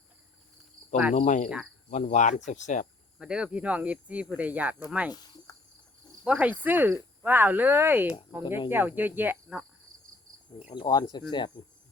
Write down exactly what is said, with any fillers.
ต้มหน่อไม้หวานหวานแซ่บๆมาเด้อพี่น้องเอฟซีผู้ใดอยากหน่อไม้บ่ให้ซื้อว่าเอาเลยของยายแก้วเยอะแยะเนาะอ่อนๆแซ่บๆ